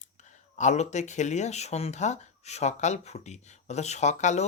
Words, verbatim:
আলোতে খেলিয়া সন্ধ্যা সকাল ফুটি, অর্থাৎ সকালেও